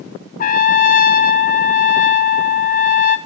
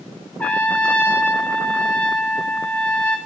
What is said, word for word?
(no speech)